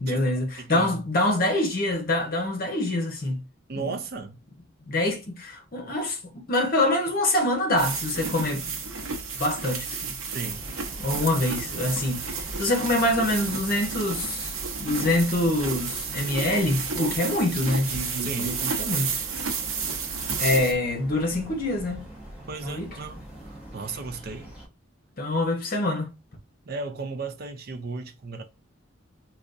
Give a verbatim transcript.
Beleza. Dá uns, dá uns dez dias, dá, dá uns dez dias assim. Nossa. Dez, uns, mas pelo menos uma semana dá, se você comer bastante. Sim. Ou uma vez, assim. Se você comer mais ou menos duzentos mililitros, o que é muito, né? De, de, Sim. De, é muito. É, dura cinco dias, né? Pois é. Então. Nossa, gostei. Então uma vez por semana. É, eu como bastante iogurte com grão.